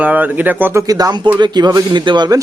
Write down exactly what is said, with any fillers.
আর এটা কত কি দাম পড়বে, কিভাবে কি নিতে পারবেন